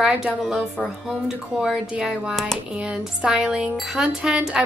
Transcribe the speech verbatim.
Subscribe down below for home decor, D I Y, and styling content. I